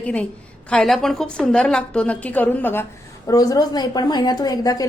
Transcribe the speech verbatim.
की नाही, खायला पण खूप सुंदर लागतो. नक्की करून बघा. रोज रोज नाही पण महिन्यातून एकदा केलं